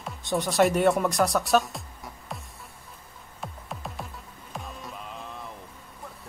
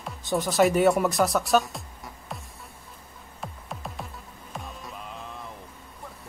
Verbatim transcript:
So sa side A ako magsasaksak.